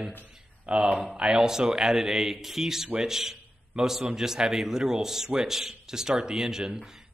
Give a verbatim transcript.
Um, I also added a key switch. Most of them just have a literal switch to start the engine.